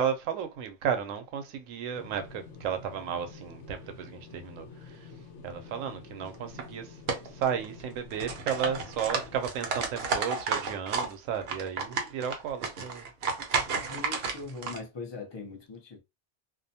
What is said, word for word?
ela falou comigo, cara, eu não conseguia, uma época que ela tava mal assim, um tempo depois que a gente terminou, ela falando que não conseguia sair sem beber porque ela só ficava pensando o tempo todo, se odiando, sabe? E aí vira alcoólatra. Mas, pois é, tem muitos motivos.